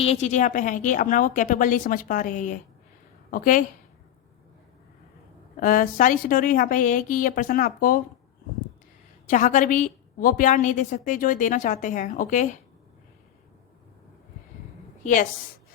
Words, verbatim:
ये चीज़ें यहाँ पे हैं कि अपना वो कैपेबल नहीं समझ पा रहे हैं ये। ओके, आ, सारी स्टोरी यहाँ पे ये है कि ये पर्सन आपको चाहकर भी वो प्यार नहीं दे सकते जो देना चाहते हैं। Okay, yes,